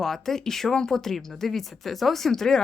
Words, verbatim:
і що вам потрібно. Дивіться, це зовсім три